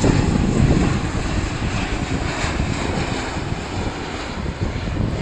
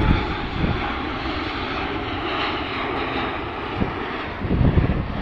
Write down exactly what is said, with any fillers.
(no speech)